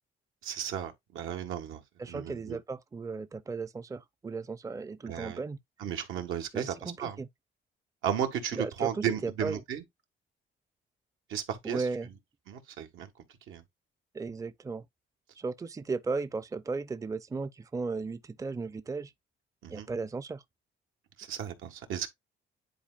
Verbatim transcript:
C'est ça. Bah, oui, non, mais non, c'est Bah, je crois qu'il y a le des le apparts où, heu, tu as pas d'ascenseur, où l'ascenseur est tout le temps en Bah, oui. panne. Ah, mais je crois même dans C'est l'escalier, ça assez passe pas, hein. compliqué. À moins que tu le Bah, prends surtout, c'est qu'il démo y a pas démonté pièce par pièce, Ouais. tu montes, ça va être même compliqué, hein. Exactement. Surtout si tu es à Paris, parce qu'à Paris, tu as des bâtiments qui font, heu, huit étages, neuf étages, il y Mmh a mh. pas d'ascenseur. C'est ça, il y a pas ça. Est-ce